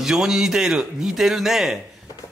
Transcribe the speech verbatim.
非常に似ている似てるね。